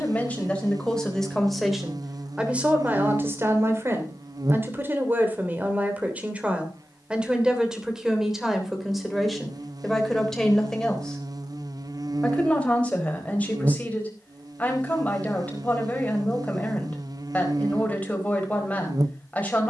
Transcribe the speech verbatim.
I have mentioned that in the course of this conversation I besought my aunt to stand my friend, and to put in a word for me on my approaching trial, and to endeavour to procure me time for consideration, if I could obtain nothing else. I could not answer her, and she proceeded, I am come, I doubt, upon a very unwelcome errand, and in order to avoid one man, I shall not